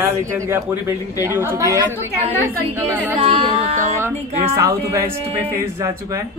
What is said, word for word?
Weekend गया, पूरी building टेढ़ी हो चुकी है। ये साउथ वेस्ट पे फेस जा चुका है।